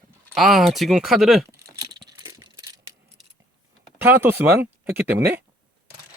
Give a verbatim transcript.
아, 지금 카드를 타나토스만 했기 때문에